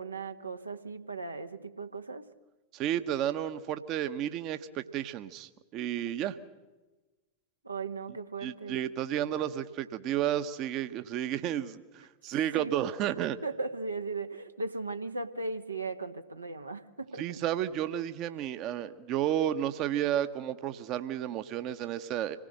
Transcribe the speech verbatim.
una cosa así para ese tipo de cosas? Sí, te dan un fuerte meeting expectations y ya. Ay, no, qué fuerte. Y, y estás llegando a las expectativas, sigue, sigue, sigue con todo. Sí, así de, deshumanízate y sigue contestando llamadas. Sí, sabes, yo le dije a mi, uh, yo no sabía cómo procesar mis emociones en esa,